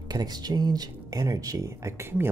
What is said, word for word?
can exchange energy accumulated